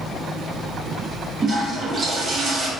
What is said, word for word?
(no speech)